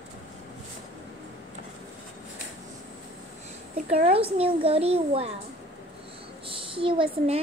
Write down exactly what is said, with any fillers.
The girls knew Goldie well. She was mad